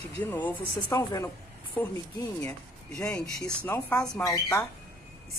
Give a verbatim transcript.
De novo, vocês estão vendo formiguinha? Gente, isso não faz mal, tá?